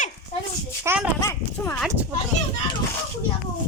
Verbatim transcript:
camera சும்மா அடிச்சு போட்டு